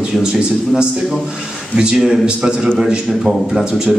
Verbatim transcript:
tysiąc sześćset dwunastego, gdzie spacerowaliśmy po placu Czerwonym.